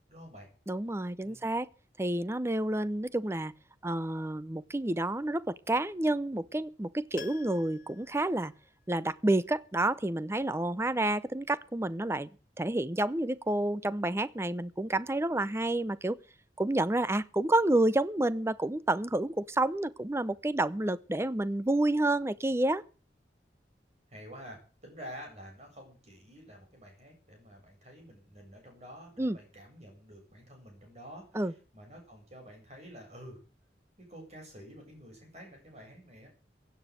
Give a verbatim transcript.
đúng hông bạn? Đúng rồi, chính Ừm, xác. Thì nó nêu lên nói chung là, ờ, một cái gì đó nó rất là cá nhân, một cái một cái kiểu người cũng khá là là đặc biệt á. Đó, thì mình thấy là, ồ, hóa ra cái tính cách của mình nó lại thể hiện giống như cái cô trong bài hát này, mình cũng cảm thấy rất là hay, mà, kiểu, cũng nhận ra là, à, cũng có người giống mình và cũng tận hưởng cuộc sống, nó cũng là một cái động lực để mà mình vui hơn này kia vậy á. hay quá ha. Tính ra á là nó không chỉ là một cái bài hát để mà bạn thấy mình mình ở trong đó, để Ừm, bạn cảm nhận được bản thân mình trong đó, ừ, mà nó còn cho bạn thấy là, ừ, cái cô ca sĩ và cái người sáng tác ra cái bài hát này á,